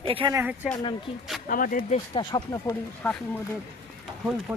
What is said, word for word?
এখানে হচ্ছে নাম কি আমাদের দেশটা স্বপ্নপুরী শাপি মোদের ফুল